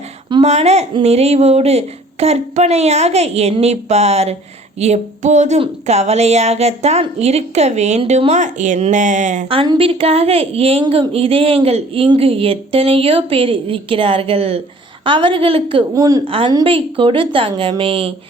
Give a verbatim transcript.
மன நிறைவோடு கற்பனையாக எண்ணிப்பார். எப்போதும் கவலையாகத்தான் இருக்க வேண்டுமா என்ன? அன்பிற்காக ஏங்கும் இதயங்கள் இங்கு எத்தனையோ பேர் இருக்கிறார்கள். அவர்களுக்கு உன் அன்பை கொடு தங்கமே.